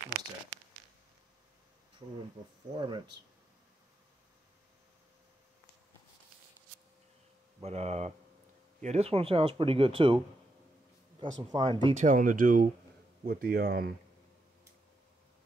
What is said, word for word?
What's that? Proven performance. But uh, yeah, this one sounds pretty good too. Got some fine detailing to do with the um